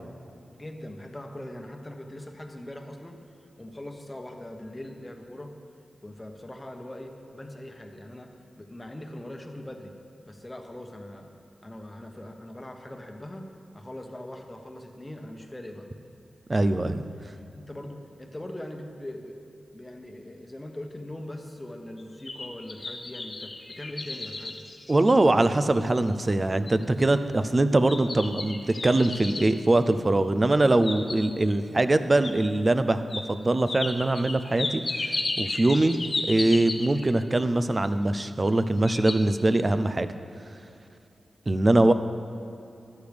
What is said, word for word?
جدا، بحب العب كوره يعني. حتى انا كنت لسه في حجز امبارح اصلا ومخلص الساعه واحدة بالليل لعب كوره، فبصراحه اللي هو ايه بنسى اي حاجه يعني. انا مع ان كان ورايا شغل بدري بس لا خلاص، انا انا انا انا بلعب حاجه بحبها، اخلص بقى واحده اخلص اتنين انا مش فارق بقى. ايوه ايوه. انت برضو انت برضو يعني بت... يعني زي ما انت قلت النوم بس ولا الموسيقى ولا الحاجات دي؟ يعني انت بتعمل ايه تاني غير الحاجات دي؟ والله على حسب الحاله النفسيه يعني. انت انت كده اصل انت برضه انت بتتكلم في الايه في وقت الفراغ، انما انا لو الحاجات بقى اللي انا بفضلها فعلا ان انا اعملها في حياتي وفي يومي، إيه ممكن اتكلم مثلا عن المشي. اقول لك المشي ده بالنسبه لي اهم حاجه، ان انا